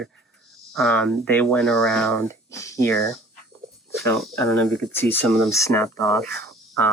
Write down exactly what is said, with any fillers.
Um, they went around here. So I don't know if you could see some of them snapped off.